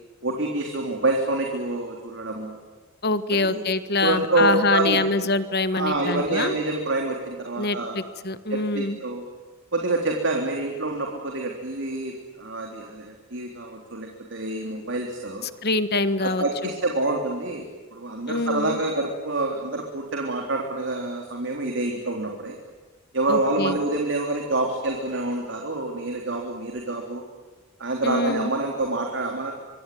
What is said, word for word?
OTTs మొబైల్స్‌లోనే చూ చూడడము. Okay. అంటే okay. ఇట్లా ఇప్పుడంతా 'ఆహా!' అని, ఒకసారి 'అమెజాన్ ప్రైమ్' ఆ! అని ఇవన్నీ ఇట్లాంటివా? అమెజాన్ ప్రైమ్ వచ్చిన తర్వాత 'నెట్‌ఫ్లిక్స్' హ్మ్. నెట్‌ఫ్లిక్సు కొద్దిగా చెప్పాను. మీరు ఇంట్లో ఉన్నప్పుడు కొద్దిగా టీవీ ఆహ్, అది అదే టీవీ కావచ్చు, లేకపోతే ఈ మొబైల్స్ స్క్రీన్ టైమ్ కొద్దిగా గావచ్చు. తగ్గిస్తే బావుంటుంది. ఇప్పుడు అందరూ హ్మ్. సరదాగా గడుపుకో అందరూ కూర్చొని మాట్లాడుకునే ఆహ్, సమయం ఇదే ఇంట్లో ఉన్నప్పుడే. ఎవరు వాళ్ళు ఓకే. మళ్ళీ ఉదయం లేవగానే జాబ్స్‌కెళ్తూనే ఉంటారు. నేను జాబు, మీరు జాబు. సాయంత్రం రాగానే హ్మ్. అమ్మ నాన్నతో మాట్లా అమ్మ